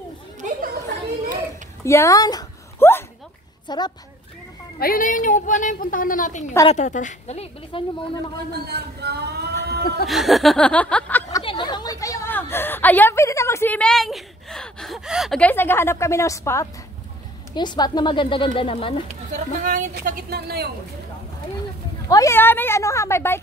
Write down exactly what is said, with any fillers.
Dito sa gilid. Yan. Huh! Sarap. Ayun na yun yung upuan na yun. Puntahan na natin yun. Tara, tara, tara. Dali, bilisan nyo. Mauna na kayo. Okay, napangoy kayo ah. Ayan, pwede na mag-swimming. Guys, naghahanap kami ng spot. Yung spot na maganda-ganda naman. Ang sarap ng hangin sa gitna na yun. Ayun. Oh, yeah, may ano ha, may bike.